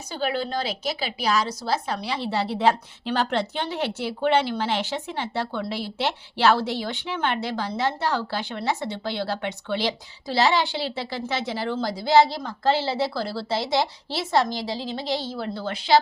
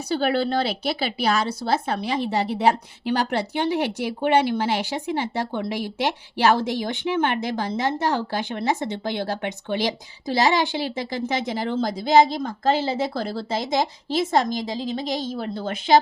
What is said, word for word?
ಕನಸುಗಳನ್ನು ರೆಕ್ಕೆ ಕಟ್ಟಿ ಹಾರಿಸುವ ಸಮಯ ಇದಾಗಿದೆ. ನಿಮ್ಮ ಪ್ರತಿಯೊಂದು ಹೆಜ್ಜೆ ಕೂಡ ನಿಮ್ಮನ್ನು ಯಶಸ್ಸಿನತ್ತ ಕೊಂಡೊಯ್ಯುತ್ತೆ. ಯಾವುದೇ ಯೋಚನೆ ಮಾಡದೆ ಬಂದಂಥ ಅವಕಾಶವನ್ನು ಸದುಪಯೋಗ ಪಡಿಸ್ಕೊಳ್ಳಿ. ತುಲಾರಾಶಿಯಲ್ಲಿ ಇರ್ತಕ್ಕಂಥ ಜನರು ಮದುವೆಯಾಗಿ ಮಕ್ಕಳಿಲ್ಲದೆ ಕೊರಗುತ್ತಾ ಇದೆ. ಈ ಸಮಯದಲ್ಲಿ ನಿಮಗೆ ಈ ಒಂದು ವರ್ಷ